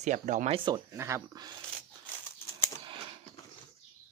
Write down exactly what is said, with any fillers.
เสียบดอกไม้สดนะครับ